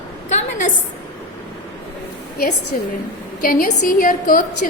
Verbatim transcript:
Come in us. Yes, children. Can you see here curved children?